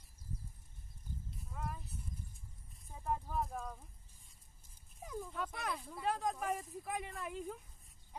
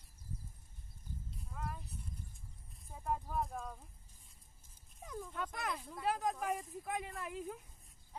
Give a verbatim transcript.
Mas você tá devagar, viu? Rapaz, não deu dor de barriga, tu fica olhando aí, viu?